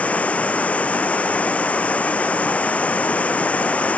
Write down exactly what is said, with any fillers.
(no speech)